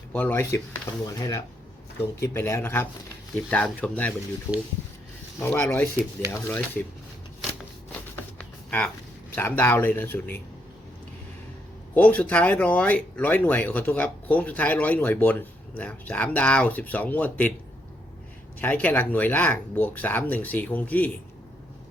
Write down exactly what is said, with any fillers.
เพราะร้อยสิบคำนวณให้แล้วลงคลิปไปแล้วนะครับติดตามชมได้บน YouTube เพราะว่าร้อยสิบเดี๋ยวร้อยสิบอ่ะสามดาวเลยนะสูตรนี้โค้งสุดท้ายร้อยร้อยหน่วยขอโทษครับโค้งสุดท้ายร้อยหน่วยบนนะสามดาวสิบสองงวดติดใช้แค่หลักหน่วยล่างบวกสามหนึ่งสี่คงที่